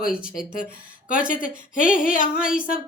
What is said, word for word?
होइ छथि कहै छथि हे हे अहाँ ई सब